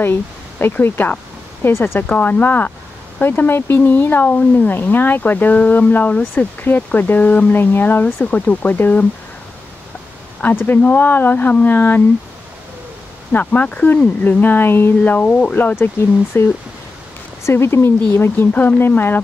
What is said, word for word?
เลยไปคุยกับเภสัชกรว่าเฮ้ยทำไมปีนี้เราเหนื่อยง่ายกว่าเดิมเรารู้สึกเครียดกว่าเดิมอะไรเงี้ยเรารู้สึกหดหู่กว่าเดิมอาจจะเป็นเพราะว่าเราทำงานหนักมากขึ้นหรือไงแล้วเราจะกินซื้อซื้อวิตามินดีมากินเพิ่มได้ไหม